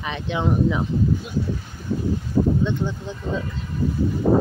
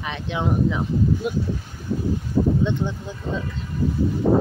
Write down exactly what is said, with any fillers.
I don't know. Look, look, look, look, look.